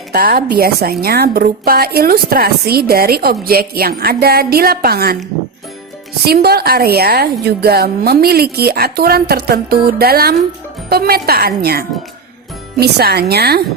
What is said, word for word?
Data biasanya berupa ilustrasi dari objek yang ada di lapangan. Simbol area juga memiliki aturan tertentu dalam pemetaannya. Misalnya,